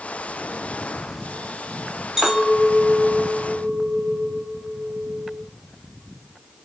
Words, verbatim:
(no speech)